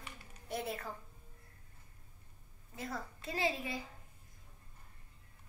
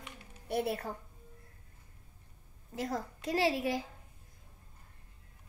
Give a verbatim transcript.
ये देखो देखो कितने दिख रहे।